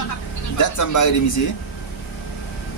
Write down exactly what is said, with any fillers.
That somebody, let me see.